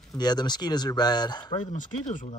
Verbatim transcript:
Yeah, the mosquitoes are bad. Spray the mosquitoes with